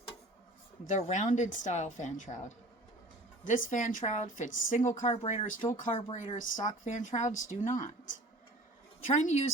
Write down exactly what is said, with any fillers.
the rounded style fan shroud. This fan shroud fits single carburetors, dual carburetors. Stock fan shrouds do not. Trying to use